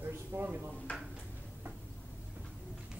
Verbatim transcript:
There's formula.